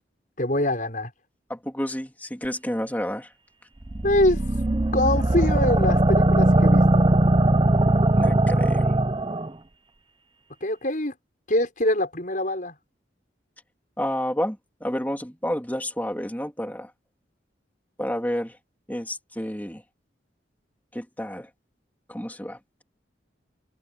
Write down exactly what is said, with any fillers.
Te voy a ganar. ¿A poco sí? ¿Sí crees que me vas a ganar? Pues confío en las películas que he visto. No creo. Ok, ok. ¿Quieres tirar la primera bala? Ah, va. A ver, vamos a, vamos a empezar suaves, ¿no? Para, para ver, este, qué tal, cómo se va.